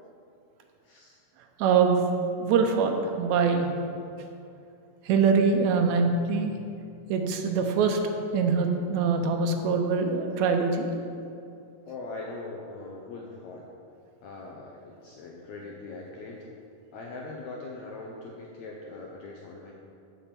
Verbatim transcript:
Uh, Wolf Hall by Hilary uh, Manley. It's the first in her uh, Thomas Cromwell trilogy. Oh, I know uh, Wolf Hall. Uh, it's incredibly acclaimed. I haven't gotten around to it yet, uh, but it's on my